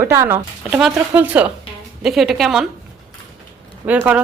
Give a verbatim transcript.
ওটা আনো, এটা মাত্র খুলছো, দেখি এটা কেমন, বের করো।